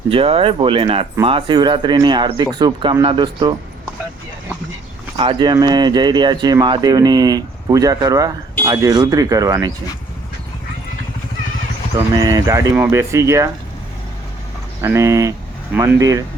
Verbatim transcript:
जय भोलेनाथ। महाशिवरात्रि ની હાર્દિક શુભકામના દોસ્તો। આજે અમે જઈ રહ્યા છીએ મહાદેવની પૂજા કરવા। આજે રુદ્રી કરવાની છે તો અમે ગાડીમાં બેસી ગયા અને મંદિર